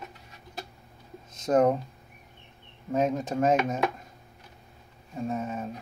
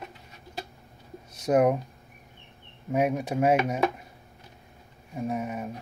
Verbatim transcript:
So magnet to magnet, and then